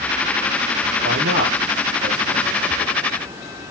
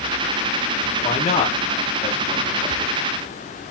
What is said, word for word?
Why not?